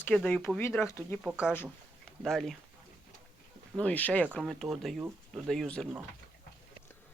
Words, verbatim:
Скидаю по відрах, тоді покажу далі. Ну і ще я, крім того, даю, додаю зерно.